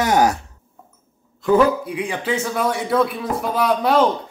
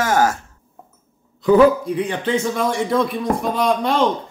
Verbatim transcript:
Ah. Oh, you get your traceability documents for that milk.